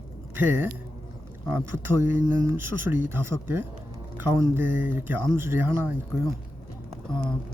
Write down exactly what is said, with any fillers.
배에 붙어 있는 수술이 다섯 개, 가운데 이렇게 암술이 하나 있고요. 어,